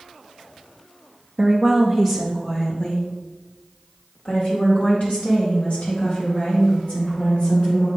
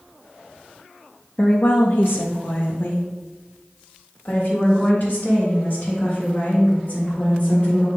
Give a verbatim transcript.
Very well, he said quietly. But if you are going to stay, you must take off your riding boots and put on something more